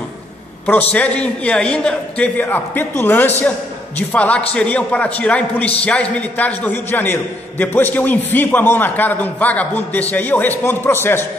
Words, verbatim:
Procede e ainda teve a petulância de falar que seriam para atirar em policiais militares do Rio de Janeiro. Depois que eu enfim com a mão na cara de um vagabundo desse aí, eu respondo processo.